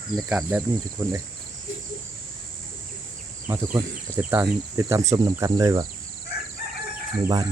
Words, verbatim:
บรรยากาศแบบนี้ทุกคนเลยมาทุกคนไปติดตามติดตามชมนำกันเลยว่าหมู่บ้าน